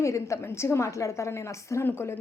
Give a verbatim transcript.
మీరు ఇంత మంచిగా మాట్లాడతారని నేను అస్సలు అనుకోలేదు.